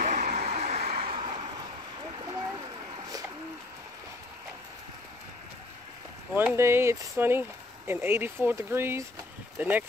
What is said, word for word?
One day it's sunny and eighty-four degrees. The next